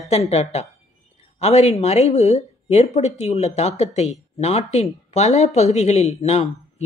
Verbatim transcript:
ரத்தன் டாட்டா. அவரின் மறைவு ஏற்படுத்தியுள்ள தாக்கத்தை நாட்டின் பல பகுதிகளில் நாம்